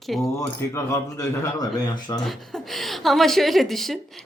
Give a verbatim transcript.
ki. Oo tekrar karpuz da ekene kadar ben yaşlanırım. Ama şöyle düşün.